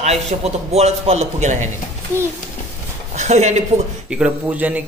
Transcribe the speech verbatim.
आयुष्य पोत बोळच पाडलं फुगेला ह्याने ह्याने फुग इकडं पूजन